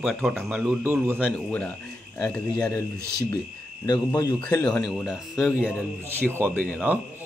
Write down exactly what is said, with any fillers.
But taught my Lord was an order at the Yada Lucibe. The Gumbo you kill honey order, thirty at the she hobbing along.